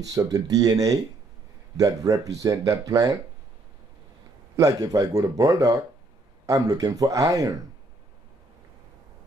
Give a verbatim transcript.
of the D N A that represent that plant. Like if I go to burdock, I'm looking for iron.